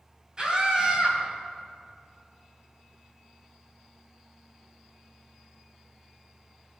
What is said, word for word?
(no speech)